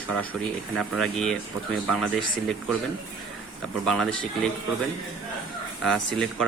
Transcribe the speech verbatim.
সরাসরি এখানে আপনারা গিয়ে প্রথমে বাংলাদেশ সিলেক্ট করবেন, তারপর বাংলাদেশ সিলেক্ট করবেন। সিলেক্ট করার